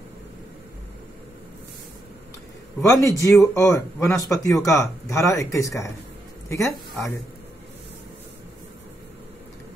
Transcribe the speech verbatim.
वन्य जीव और वनस्पतियों का धारा इक्कीस का है। ठीक है, आगे